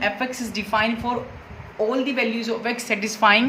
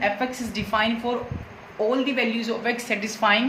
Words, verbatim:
f(x) is defined for all the values of x satisfying